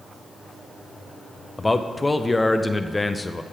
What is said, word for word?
About twelve yards in advance of